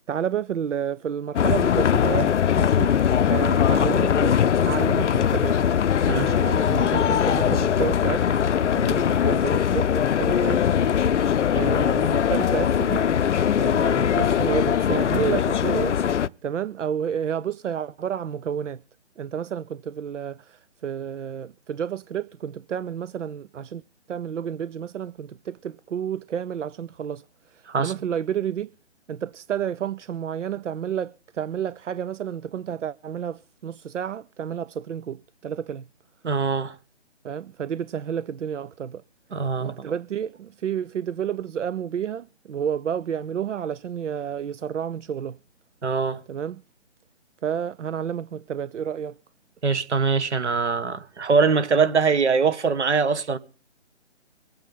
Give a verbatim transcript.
تعالى بقى في ال- في المرحلة الثانوية تمام. او هي بص هي عباره عن مكونات. انت مثلا كنت في ال في في جافا سكريبت كنت بتعمل مثلا عشان تعمل لوجن بيج مثلا كنت بتكتب كود كامل عشان تخلصها. انما حصل. في اللايبراري دي انت بتستدعي فانكشن معينه تعمل لك تعمل لك حاجه مثلا انت كنت هتعملها في نص ساعه بتعملها بسطرين كود ثلاثه كلام. اه فاهم؟ فدي بتسهل لك الدنيا اكتر بقى. اه المكتبات دي في في ديفلوبرز قاموا بيها وهو بقوا بيعملوها علشان ي- يسرعوا من شغلهم. اه تمام. فهنعلمك مكتبات، ايه رأيك؟ قشطة ماشي. انا حوار المكتبات ده هي- هيوفر معايا اصلا